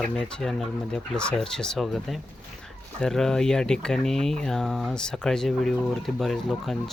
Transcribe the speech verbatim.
या चॅनलमध्ये आपलं सहर्ष स्वागत आहे. तर या ठिकाणी सकाळच्या व्हिडिओवरती बरेच लोकांचे